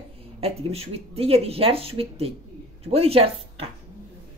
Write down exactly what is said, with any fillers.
هتجيب شويتيه دي جار شويتيه تبغي جار ثقه